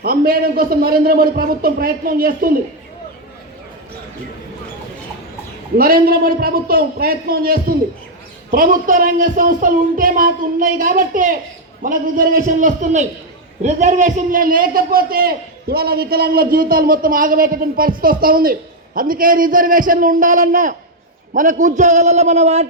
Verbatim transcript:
అమ్మేయడం కోసం నరేంద్ర మోడీ ప్రభుత్వం ప్రయత్నం చేస్తుంది నరేంద్ర మోడీ ప్రభుత్వం ప్రయత్నం చేస్తుంది ప్రభుత్వ రంగ సంస్థలు ఉంటే మాకు ఉన్నాయి కాబట్టి మనకు రిజర్వేషన్లు వస్తున్నాయి. రిజర్వేషన్లు లేకపోతే ఇవాళ వికలాంగుల జీవితాలు మొత్తం ఆగబెట్టడం పరిస్థితి వస్తూ ఉంది. అందుకే రిజర్వేషన్లు ఉండాలన్నా మనకు ఉద్యోగాలలో మన